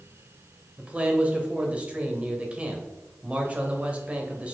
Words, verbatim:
The plan was to ford the stream near the camp, march on the west bank of the